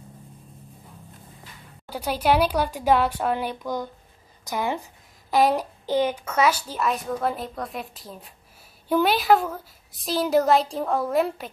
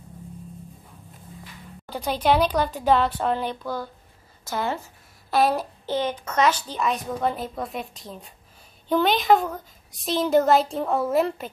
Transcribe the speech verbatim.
The Titanic left the docks on April tenth, and it crashed the iceberg on April fifteenth. You may have seen the Lighting Olympics